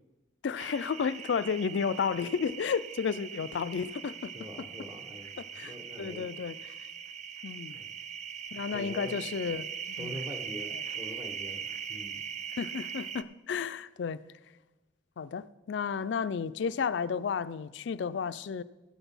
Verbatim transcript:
对，我突然间一定有道理，这个是有道理的。是吧？是吧？哎、对对对，嗯，那那应该就是。都是外接，都是外接，嗯。对，好的，那那你接下来的话，你去的话是。